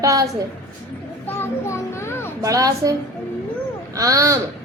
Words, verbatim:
छोटा से बड़ा से आम।